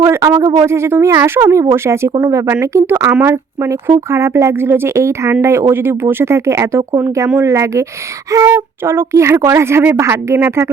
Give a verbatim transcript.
আমাকে বলছে যে তুমি আসো, আমি বসে আছি, কোনো ব্যাপার না। কিন্তু আমার মানে খুব খারাপ লাগছিল যে এই ঠান্ডায় ও যদি বসে থাকে এতক্ষণ কেমন লাগে। হ্যাঁ চলো কি আর করা যাবে, ভাগ্যে না থাকলে